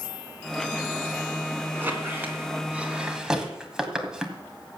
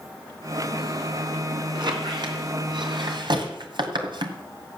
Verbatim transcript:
(no speech)